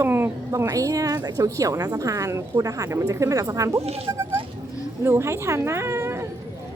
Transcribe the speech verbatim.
ตรงตรงไอ้เขียวๆนะสะพานพุทธนะคะเดี๋ยวมันจะขึ้นมาจากสะพานปุ๊บดูให้ทันนะ